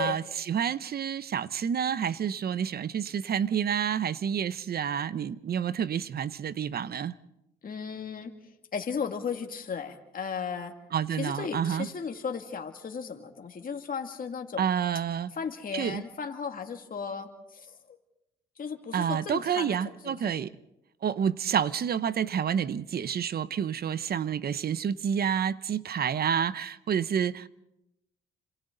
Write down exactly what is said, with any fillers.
呃，喜欢吃小吃呢，还是说你喜欢去吃餐厅啊，还是夜市啊？你你有没有特别喜欢吃的地方呢？嗯，哎，其实我都会去吃哎，呃，哦，真的哦，其实这里啊哈，其实你说的小吃是什么东西？就是算是那种呃，饭就前、饭后，还是说就是不是说呃，都正餐那可以啊，种，是不是？都可以。我我小吃的话，在台湾的理解是说，譬如说像那个咸酥鸡啊、鸡排啊，或者是